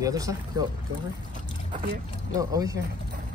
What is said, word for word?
The other side? Go, go over. Here? No, over here.